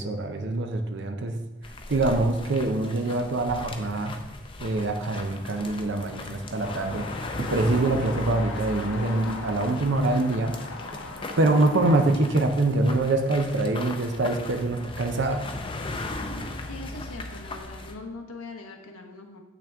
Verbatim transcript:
A veces los estudiantes, digamos que uno se lleva toda la jornada eh, académica desde la mañana hasta la tarde, y preciso lo que hace favorita de irnos a la última hora del día, pero uno por más de que quiera aprender, uno ya está distraído, ya está después, uno está cansado.